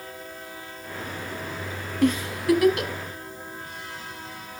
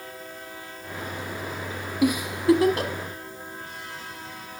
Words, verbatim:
(no speech)